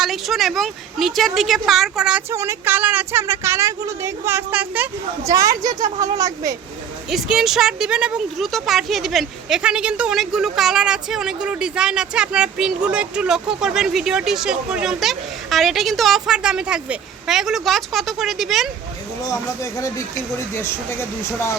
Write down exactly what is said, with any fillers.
Collection এবং নিচের দিকে পার করা আছে, অনেক কালার আছে, আমরা কালারগুলো দেখবো আস্তে আস্তে। যার যেটা ভালো লাগবে স্ক্রিনশট দিবেন এবং দ্রুত পাঠিয়ে দিবেন। এখানে কিন্তু অনেকগুলো কালার আছে, অনেকগুলো ডিজাইন আছে, আপনারা প্রিন্টগুলো একটু লক্ষ্য করবেন ভিডিওটি শেষ পর্যন্ত। আর এটা কিন্তু অফার দামে থাকবে ভাই। এগুলো গজ কত করে দিবেন? এগুলো আমরা তো এখানে বিক্রি করি দেড়শো থেকে দুশো টাকা